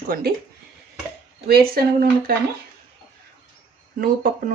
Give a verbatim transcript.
వేరుశనగ నూనె కానీ నువ్వు పప్పు